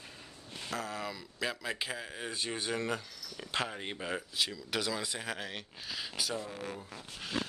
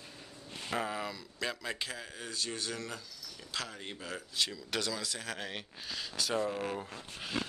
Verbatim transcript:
Um, yep, my cat is using potty, but she doesn't want to say hi. So